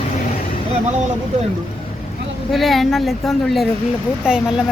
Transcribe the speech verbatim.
ಮಲ್ಲ ಮಲ್ಲ ಬೂತ ಉಂಡು ತುಲೆ ಎಣ್ಣಲ್ಲಿ ಎತ್ತೊಂದು ಉಳ್ಳೇರು ಬೂತಾಯಿ ಮಲ್ಲ